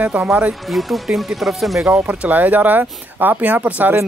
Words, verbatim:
तो हमारे YouTube team की तरफ से मेगा ऑफर चलाया जा रहा है। आप यहाँ पर सारे